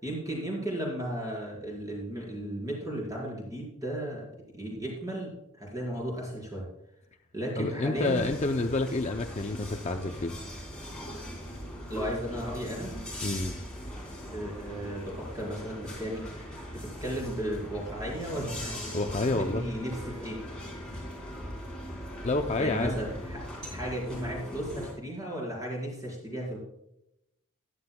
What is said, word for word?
يمكن يمكن لما ال- الم- المترو اللي بيتعمل جديد ده ي- يكمل هتلاقي الموضوع اسهل شويه، طب لكن انت حاليا انت بالنسبه لك ايه الاماكن اللي انت ممكن تعزل فيها؟ لو عايز انا رايي انا مم. آه، بفكر مثلا بتكلم بتتكلم بواقعيه ولا واقعيه والله. يعني نفسي في ايه؟ لا واقعيه يعني عادي. مثلا حاجه يكون معايا فلوس هشتريها ولا حاجه نفسي اشتريها في